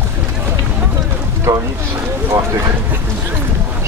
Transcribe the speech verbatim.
To nic o tych